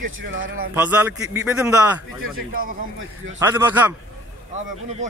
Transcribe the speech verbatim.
Geçiriyorlar herhalde. Pazarlık bitmedi mi daha? Bitirecek daha bakalım bekliyoruz. Hadi bakalım. Abi bunu boş